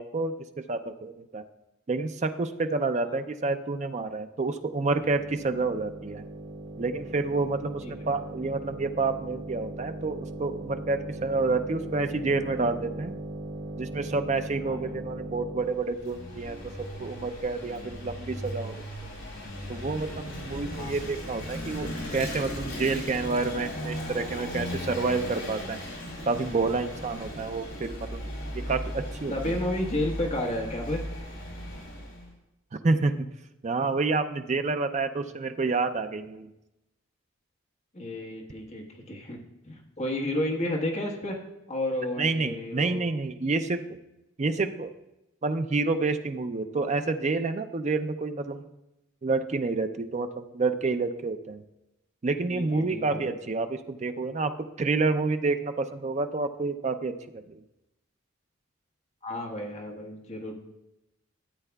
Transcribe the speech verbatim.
को जिसके साथ अफेयर होता है। लेकिन शक उस पे चला जाता है कि शायद तूने मारा है, तो उसको उम्र कैद की सजा हो जाती है। लेकिन फिर वो मतलब उसने जी। पा ये मतलब ये पाप नहीं किया होता है, तो उसको उम्र कैद की सजा हो जाती है, उसको ऐसी जेल में डाल देते हैं जिसमें सब ऐसे ही लोग हैं जिन्होंने बहुत बड़े बड़े जुर्म किए हैं, तो सबको उम्र कैद या फिर लंबी सजा हो गई। तो वो मतलब मूवी में ये देखना होता है कि वो कैसे मतलब जेल के एनवायरनमेंट में इस तरह के में कैसे सर्वाइव कर पाता है। काफ़ी भोला इंसान होता है वो, फिर मतलब ये काफ़ी अच्छी होती तब ये मूवी जेल पे कहा है क्या फिर? है। हाँ वही आपने जेलर बताया तो उससे मेरे को याद आ गई मूवी। ये ठीक है ठीक है। कोई हीरोइन भी है देखा इस पे? और वन नहीं नहीं हीरो? नहीं नहीं नहीं ये सिर्फ ये सिर्फ मतलब हीरो बेस्ड ही मूवी है, तो ऐसा जेल है ना, तो जेल में कोई मतलब लड़की नहीं रहती, तो मतलब लड़के ही लड़के होते हैं। लेकिन ये ठीक है मूवी ठीक है। काफी अच्छी है, आप इसको देखोगे ना, आपको थ्रिलर मूवी देखना पसंद होगा तो आपको ये काफी अच्छी लगेगी। हाँ भाई हाँ भाई जरूर।